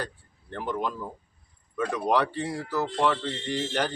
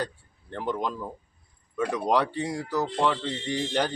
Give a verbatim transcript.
number one but వాకింగ్తో పాటు ఇది లేదా